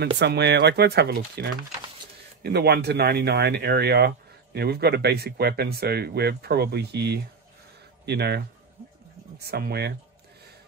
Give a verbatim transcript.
somewhere. Like, let's have a look, you know, in the one to ninety-nine area. You know, we've got a basic weapon, so we're probably here, you know, somewhere.